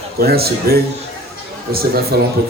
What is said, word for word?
conhece bem, você vai falar um pouquinho.